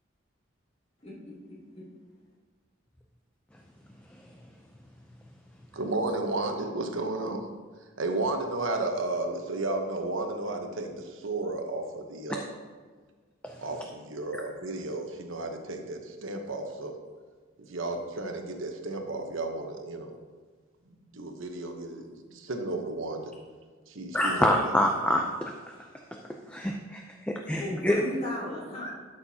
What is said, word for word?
Good morning, Wanda. What's going on? Hey, Wanda know how to, uh, so y'all know, Wanda know how to take the Sora off of the, uh, off of your uh, video. She know how to take that stamp off. So if y'all trying to get that stamp off, y'all want to, you know, do a video, get it, send it over to Wanda. She, she